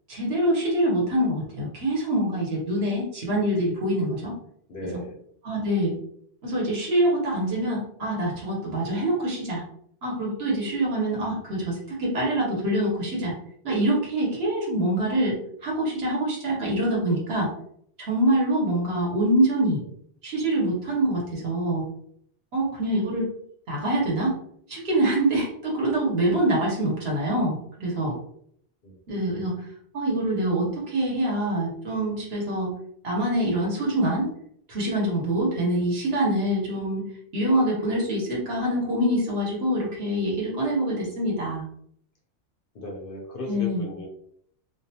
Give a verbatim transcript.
제대로 쉬지를 못하는 것 같아요. 계속 뭔가 이제 눈에 집안일들이 보이는 거죠. 그래서 네. 아 네. 그래서 이제 쉬려고 딱 앉으면 '아 나 저것도 마저 해 놓고 쉬자.' 아 그리고 또 이제 쉬려고 하면 '아 그 저 세탁기 빨래라도 돌려 놓고 쉬자.' 그러니까 이렇게 계속 뭔가를 '하고 쉬자, 하고 쉬자.' 약간 이러다 보니까 정말로 뭔가 온전히 쉬지를 못하는 것 같아서 '어 그냥 이거를 나가야 되나?' 싶기는 한데 또 그러다고 매번 나갈 수는 없잖아요. 그래서 음. 네 그래서 '아 이거를 내가 어떻게 해야 좀 집에서 나만의 이런 소중한 두 시간 정도 되는 이 시간을 좀 유용하게 보낼 수 있을까?' 하는 고민이 있어 가지고 이렇게 얘기를 꺼내 보게 됐습니다. 네. 네. 그러시겠군요.